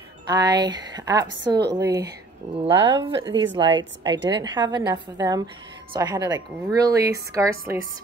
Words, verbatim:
I absolutely love these lights. I didn't have enough of them, so I had to like really scarcely